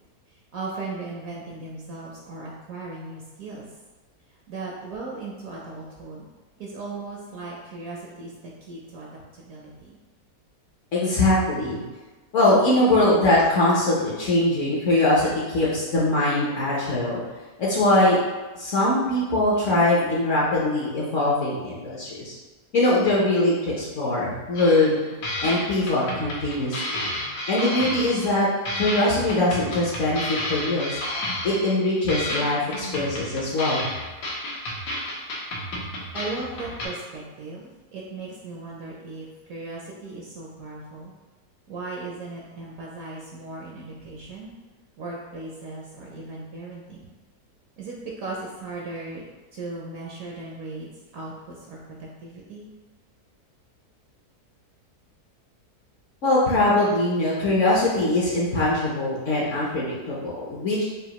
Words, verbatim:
often reinventing themselves or acquiring new skills that well into adulthood. It's almost like curiosity is the key to adaptability. Exactly. Well, in a world that constantly changing, curiosity keeps the mind agile. It's why some people thrive in rapidly evolving industries. You know, they're willing to explore, learn, and pivot continuously. And the beauty is that curiosity doesn't just benefit careers, it enriches life experiences as well. I love that perspective. It makes me wonder if curiosity is so powerful. Why isn't it emphasized more in education, workplaces, or even parenting? Is it because it's harder to measure than grades, outputs, or productivity? Well, probably no. Curiosity is intangible and unpredictable, which